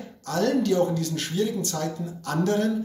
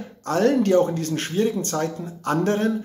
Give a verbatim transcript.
allen, die auch in diesen schwierigen Zeiten anderen